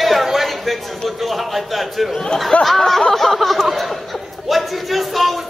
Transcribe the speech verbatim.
Our wedding pictures looked a lot like that too. What you just saw was